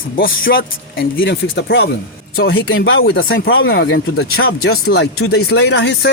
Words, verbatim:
boss shot and didn't fix the problem. So he came back with the same problem again to the shop just like two days later, he said.